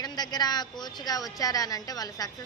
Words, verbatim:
madam దగ్గర కోచ్గా వచ్చారా అని అంటే వాళ్ళు సక్సెస్